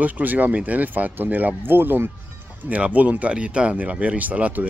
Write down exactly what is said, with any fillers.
esclusivamente nel fatto, nella, volon- nella volontarietà, nell'aver installato